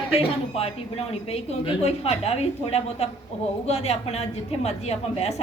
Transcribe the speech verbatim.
ਤੇ ਸਾਨੂੰ ਪਾਰਟੀ ਬਣਾਉਣੀ ਪਈ ਕਿਉਂਕਿ ਕੋਈ ਸਾਡਾ ਵੀ ਥੋੜਾ ਬਹੁਤਾ ਹੋਊਗਾ ਤੇ ਆਪਣਾ ਜਿੱਥੇ ਮਰਜ਼ੀ ਆਪਾਂ ਬਹਿ